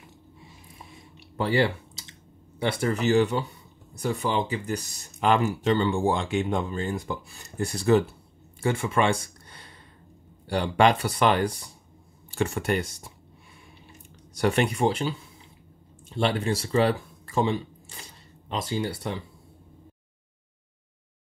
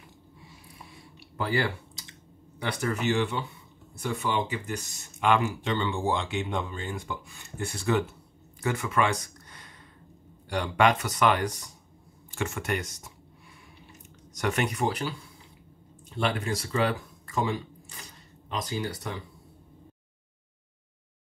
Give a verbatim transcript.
But yeah, that's the review over. So far I'll give this, I haven't, don't remember what I gave the other ratings, but this is good. Good for price, uh, bad for size, good for taste. So thank you for watching. Like the video, subscribe, comment. I'll see you next time.